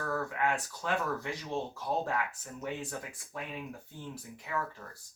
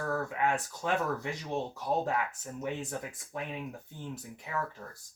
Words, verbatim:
serve as clever visual callbacks and ways of explaining the themes and characters.